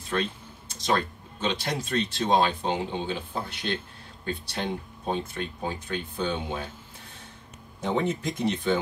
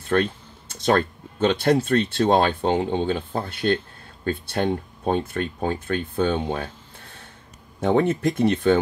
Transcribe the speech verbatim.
three. Sorry, we've got a ten point three point two iPhone, and we're going to flash it with ten point three point three firmware. Now when you're picking your firmware,